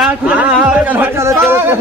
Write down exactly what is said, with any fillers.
चलो चलो चलो